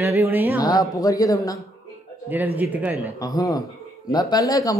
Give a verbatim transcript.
भी उन्हें हां पुकर के दमना जेड़ा जीत का है हां मैं पहले कम